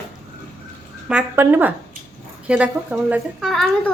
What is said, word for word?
মাখ পান নেবা খেয়ে দেখো কেমন লাগে।